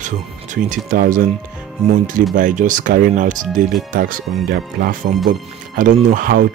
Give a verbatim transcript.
to twenty thousand monthly by just carrying out daily tasks on their platform. But I don't know how